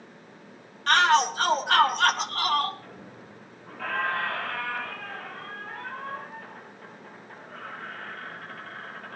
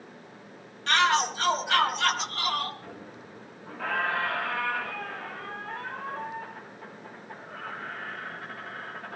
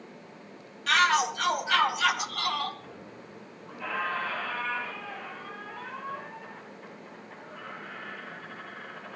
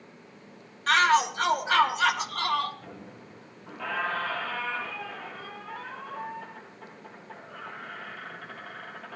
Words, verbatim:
Ow, ow, ow, ow, ow.